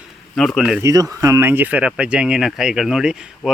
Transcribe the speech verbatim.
ನೋಡ್ಕೊಂಡಿರಿ. ಇದು ಮಂಜಿಫೆರಾ ಪಜ್ಜಾಂಗಿನ ಕಾಯಿಗಳು ನೋಡಿ.